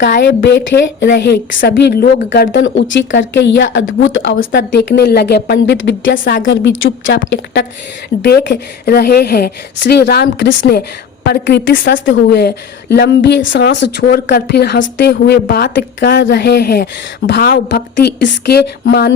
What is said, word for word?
गाय बैठे रहे, सभी लोग गर्दन ऊंची करके यह अद्भुत अवस्था देखने लगे। पंडित विद्यासागर भी चुपचाप एकटक देख रहे हैं। श्री रामकृष्ण प्रकृति स्वस्थ हुए, लंबी सांस छोड़कर फिर हंसते हुए बात कर रहे हैं। भाव भक्ति इसके मान